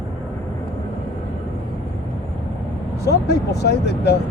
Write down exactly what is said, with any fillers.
Some people say that uh,